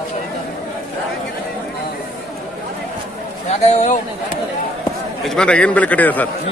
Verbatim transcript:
ಯಜಮಾನ್ರ ಏನ್ ಬೆಲೆ ಕಟ್ಟಿದೆ ಸರ್?